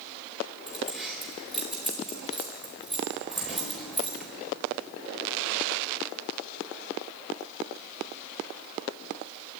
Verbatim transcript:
(no speech)